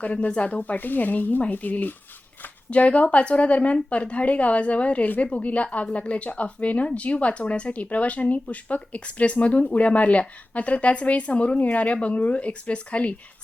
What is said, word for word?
मकरंद जाधव पाटील यांनी ही माहिती दिली. जळगाव पाचोरा दरम्यान परधाडे गावाजवळ रेल्वे बोगीला आग लागल्याच्या अफवेनं जीव वाचवण्यासाठी प्रवाशांनी पुष्पक एक्सप्रेसमधून उड्या मारल्या. मात्र त्याचवेळी समोरून येणाऱ्या बंगळुरू एक्सप्रेस खाली